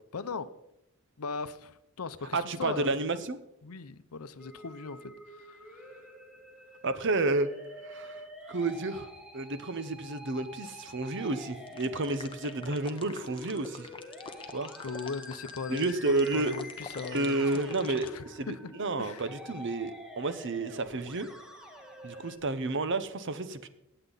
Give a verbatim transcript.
Bah non. Bah. pff, Non, c'est pas Ah, question de tu parles de ça. l'animation? Oui, voilà, ça faisait trop vieux en fait. Après, euh, comment dire? Euh, les premiers épisodes de One Piece font vieux aussi. Et les premiers épisodes de Dragon Ball font vieux aussi. Tu vois? Oh, ouais, mais c'est pas. Juste euh, C'est pas le le. One Piece, ça. le- Non, mais c'est. Non, pas du tout, mais en moi, c'est ça fait vieux. Du coup, cet argument-là, je pense en fait, c'est plus-